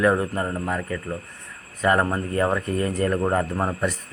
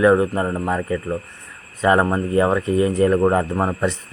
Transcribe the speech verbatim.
అడుగుతున్నారండి మార్కెట్లో. చాలామందికి ఎవరికి ఏం చేయాలో కూడా అర్థమైన పరిస్థితి